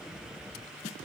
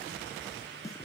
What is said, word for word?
(no speech)